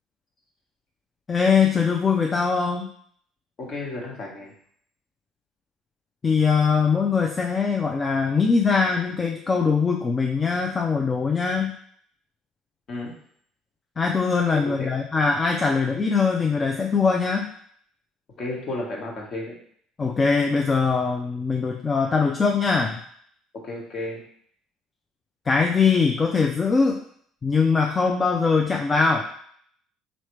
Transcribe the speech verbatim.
Ê, chơi đố vui với tao không? Ok, giờ đang rảnh này. Thì ờ, mỗi người sẽ gọi là nghĩ ra những cái câu đố vui của mình nhá, xong rồi đố nhá. Ừ, Ai thua hơn là được người đấy, à ai trả lời được ít hơn thì người đấy sẽ thua nhá. ok, thua là phải bao cà phê đấy. Ok, bây giờ mình đố, ờ, tao đố trước nhá. Ok, ok. Cái gì có thể giữ nhưng mà không bao giờ chạm vào?